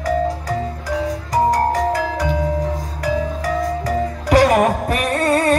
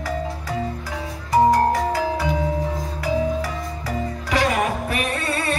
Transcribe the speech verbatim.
(no speech)